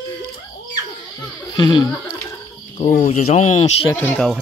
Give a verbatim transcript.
cô cho giống xe thằng cầu